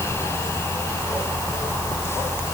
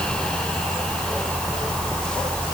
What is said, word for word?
(no speech)